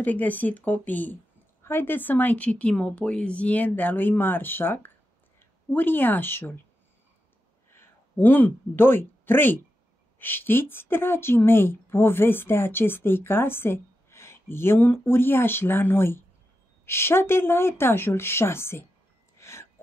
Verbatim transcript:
regăsit, copii! Haideți să mai citim o poezie de-a lui Marșac, Uriașul. Un, doi, trei! Știți, dragii mei, povestea acestei case? E un uriaș la noi, șade la etajul șase.